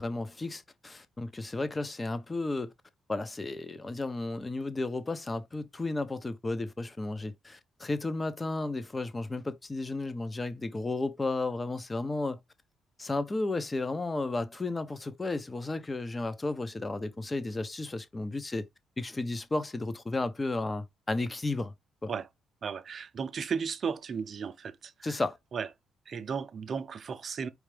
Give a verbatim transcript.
vraiment fixe. Donc c'est vrai que là, c'est un peu, heu, voilà, c'est on va dire mon au niveau des repas, c'est un peu tout et n'importe quoi. Des fois, je peux manger très tôt le matin, des fois, je mange même pas de petit déjeuner, je mange direct des gros repas. Vraiment, c'est vraiment, heu, c'est un peu ouais, c'est vraiment, heu, bah, tout et n'importe quoi et c'est pour ça que je viens vers toi pour essayer d'avoir des conseils, des astuces parce que mon but, c'est vu que je fais du sport, c'est de retrouver un peu un un équilibre, quoi. Ouais, ouais, ouais. Donc tu fais du sport, tu me dis, en fait? C'est ça. Ouais et donc donc forcément